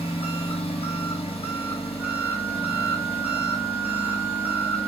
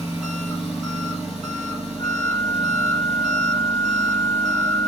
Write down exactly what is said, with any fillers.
(no speech)